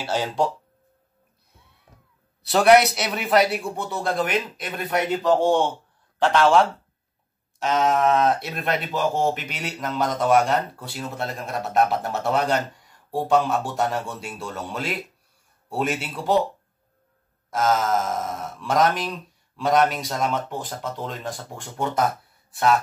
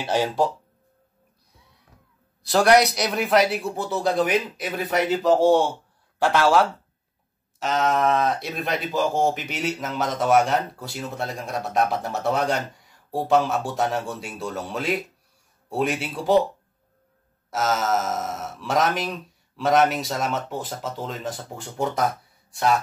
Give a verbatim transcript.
Ayan po. So guys, every Friday ko po ito gagawin. Every Friday po ako tatawag. Uh, every Friday po ako pipili ng matatawagan kung sino po talagang karapat dapat na matawagan upang maabutan ng konting tulong. Muli, ulitin ko po, uh, maraming maraming salamat po sa patuloy na sa pagsuporta sa